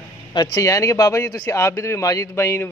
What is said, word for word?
अच्छा यानी कि बाबा जी तुसी आप भी तो माजिद भाई